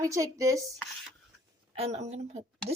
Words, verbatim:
me take this, and I'm gonna put this